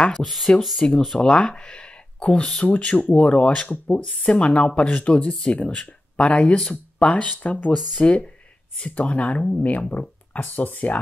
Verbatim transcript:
o seu signo solar, consulte o horóscopo semanal para os doze signos. Para isso, basta você se tornar um membro, associar